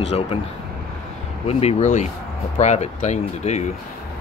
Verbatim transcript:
Open. Wouldn't be really a private thing to do.